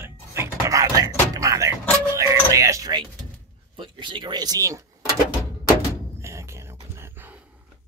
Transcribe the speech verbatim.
Come on there. Come on there. There's the ashtray. Put your cigarettes in.